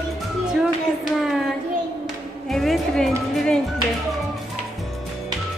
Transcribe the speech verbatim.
Çok güzel. Evet, renkli renkli.